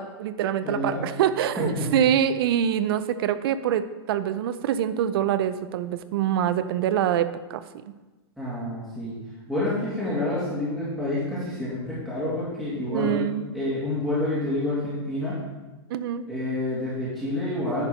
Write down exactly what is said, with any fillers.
literalmente a la par. Sí, y no sé, creo que por tal vez unos trescientos dólares o tal vez más, depende de la época, sí. Ah, sí. Bueno, es que en general al salir del país casi siempre es caro porque igual Mm, eh, un vuelo, yo te digo, a Argentina, ujú. eh, desde Chile igual.